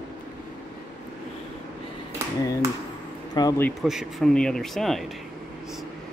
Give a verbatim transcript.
and probably push it from the other side.